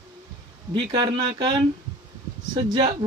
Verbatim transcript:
Dikarenakan sejak